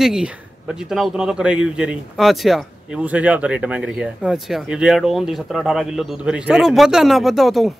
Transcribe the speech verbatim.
पर जितना उतना तो करेगी बेचारी। अच्छा ये उस हिसाब का रेट मंग रही है। अच्छा ये जेड ओन दी सत्रह अठारह किलो दूध फिर चलो बदा ना बदा तो